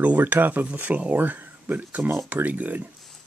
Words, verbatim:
over top of the flour, but it come out pretty good.